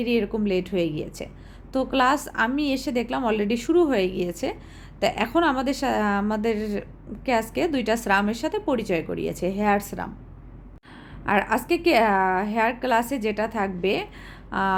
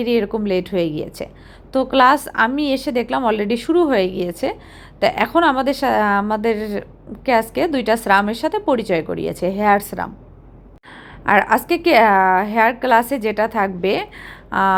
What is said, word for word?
এরকম লেট হয়ে গিয়েছে। তো ক্লাস আমি এসে দেখলাম অলরেডি শুরু হয়ে গিয়েছে। তা এখন আমাদের আমাদেরকে আজকে দুইটা স্রামের সাথে পরিচয় করিয়েছে, হেয়ার স্রাম। আর আজকে হেয়ার ক্লাসে যেটা থাকবে